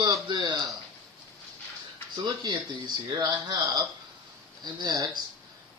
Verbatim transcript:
Up there. So looking at these here, I have an x